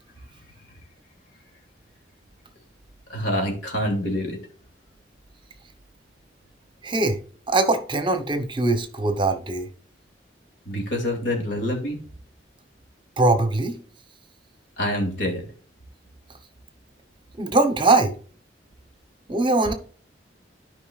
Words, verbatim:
I can't believe it. Hey, I got ten on ten Q A score that day. Because of that lullaby, Probably. I am dead. Don't die. We are on